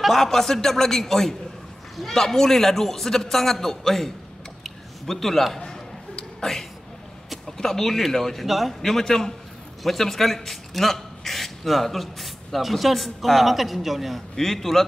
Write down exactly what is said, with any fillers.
Bapak sedap lagi. Oi. Tak boleh lah, Duk. Sedap sangat, Duk. Oi. Betul lah. Oi. Aku tak boleh lah macam ni. Eh? Dia macam macam sekali nak. Nah, terus nah, cincau kau nak makan cincaunya. Itulah